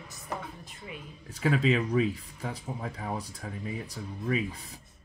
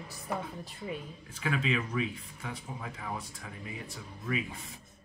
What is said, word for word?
Staff in a tree. It's going to be a reef. That's what my powers are telling me. It's a reef.